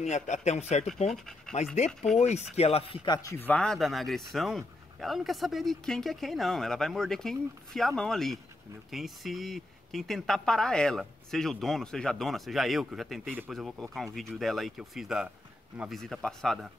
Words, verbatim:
até um certo ponto, mas depois que ela fica ativada na agressão, ela não quer saber de quem que é quem, não. Ela vai morder quem enfiar a mão ali, entendeu? Quem, se, quem tentar parar ela, seja o dono, seja a dona, seja eu, que eu já tentei, depois eu vou colocar um vídeo dela aí que eu fiz da uma visita passada